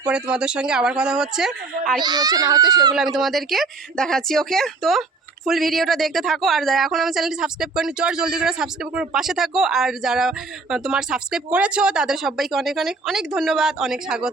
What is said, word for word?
পরে তোমাদের সঙ্গে আবার কথা হচ্ছে, আর কি হচ্ছে না হচ্ছে সেগুলো আমি তোমাদেরকে দেখাচ্ছি। ওকে, তো ফুল ভিডিওটা দেখতে থাকো। আর যারা এখন আমার চ্যানেলটি সাবস্ক্রাইব করেনি চট জলদি করে সাবস্ক্রাইব করে পাশে থাকো। আর যারা তোমার সাবস্ক্রাইব করেছো তাদের সবাইকে অনেক অনেক অনেক ধন্যবাদ, অনেক স্বাগত।